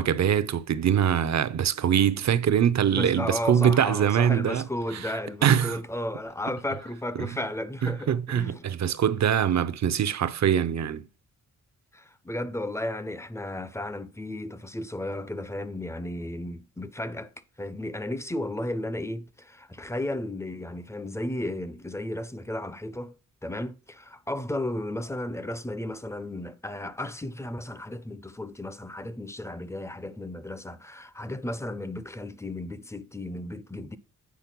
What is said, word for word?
وجبات وبتدينا بسكويت. فاكر انت ال- بس اه البسكوت صح، بتاع اه صح، زمان ده؟ البسكوت ده، البسكوت اه أنا فاكره فاكره فعلا. البسكوت ده ما بتنسيش حرفيا يعني. بجد والله، يعني احنا فعلا في تفاصيل صغيرة كده فاهم، يعني بتفاجئك فاهمني. انا نفسي والله اللي انا ايه، اتخيل يعني فاهم، زي زي رسمة كده على حيطة، تمام. افضل مثلا الرسمة دي مثلا آه، ارسم فيها مثلا حاجات من طفولتي، مثلا حاجات من الشارع بتاعي، حاجات من المدرسة، حاجات مثلا من بيت خالتي، من بيت ستي، من بيت جدي.